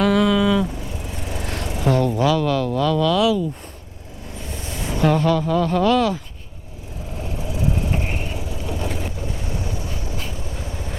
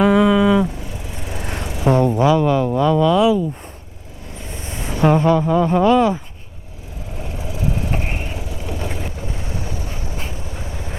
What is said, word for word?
Oh, wow, wow, wow, wow. Ha ha ha ha.